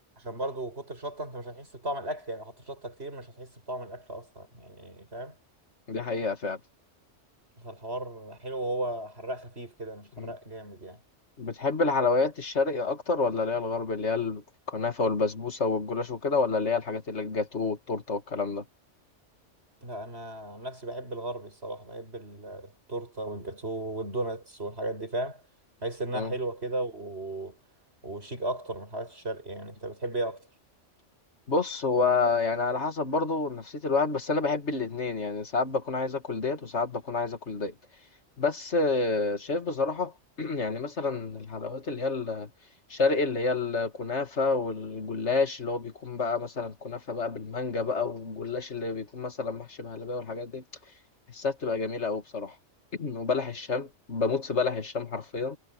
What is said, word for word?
عشان برضو كتر شطه انت مش هتحس بطعم الاكل، يعني لو حطيت شطه كتير مش هتحس بطعم الاكل اصلا يعني، فاهم؟ دي حقيقة فعلا. فالحوار حلو، وهو حراق خفيف كده مش مم. حراق جامد يعني. بتحب الحلويات الشرقي اكتر ولا اللي هي الغرب، اللي هي الكنافة والبسبوسة والجلاش وكده، ولا اللي هي الحاجات اللي الجاتو والتورتة والكلام ده؟ لا انا عن نفسي بحب الغربي الصراحه، بحب التورته والجاتو والدوناتس والحاجات دي، فاهم؟ بحس انها مم. حلوه كده و... وشيك اكتر من الحاجات الشرقي. يعني انت بتحب ايه اكتر؟ بص هو يعني على حسب برضه نفسية الواحد، بس انا بحب الاتنين يعني، ساعات بكون عايز اكل ديت وساعات بكون عايز اكل ديت. بس آه، شايف بصراحة يعني مثلا الحلويات اللي هي الشرقي، اللي هي الكنافة والجلاش، اللي هو بيكون بقى مثلا كنافة بقى بالمانجا بقى، والجلاش اللي بيكون مثلا محشي مهلبية والحاجات دي، بحسها بتبقى جميلة أوي بصراحة. وبلح الشام، بموت في بلح الشام حرفيا.